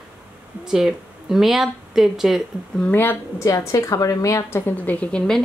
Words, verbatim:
যে মেয়াদের যে মেয়াদ যে আছে খাবারের মেয়াদটা কিন্তু দেখে কিনবেন।